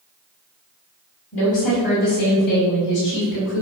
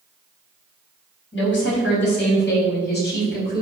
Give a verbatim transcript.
Noakes had heard the same thing when his chief concluded